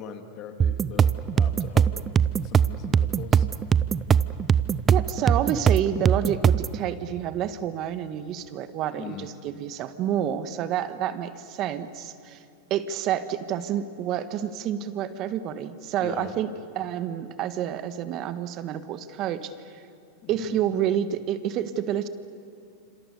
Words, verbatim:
therapy for um, to help with symptoms and menopause? Yep, so obviously the logic would dictate if you have less hormone and you're used to it, why don't mm. you just give yourself more? So that, that makes sense, except it doesn't work, doesn't seem to work for everybody. So yeah. I think um, as a, as a, I'm also a menopause coach, if you're really, if it's debilitating,